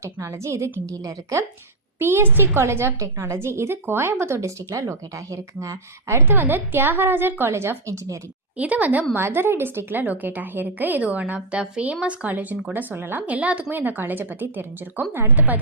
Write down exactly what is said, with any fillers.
Technology இது கிண்டியில் இருக்குது. பிஎஸ்சி காலேஜ் ஆஃப் டெக்னாலஜி இது கோயம்புத்தூர் டிஸ்ட்ரிக்டில் லொக்கேட் ஆகியிருக்குங்க. அடுத்து வந்து தியாகராஜர் காலேஜ் ஆஃப் இன்ஜினியரிங் இது வந்து மதுரை டிஸ்ட்ரிக்டில் லொக்கேட் ஆகியிருக்கு. இது ஒன் ஆஃப் த ஃபேமஸ் காலேஜ்னு கூட சொல்லலாம். எல்லாத்துக்குமே இந்த காலேஜை பற்றி தெரிஞ்சிருக்கும். அடுத்து பார்த்து